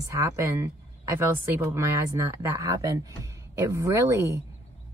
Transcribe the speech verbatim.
this happened. I fell asleep, opened my eyes, and that, that happened. It really